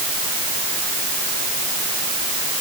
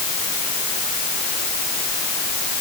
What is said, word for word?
(no speech)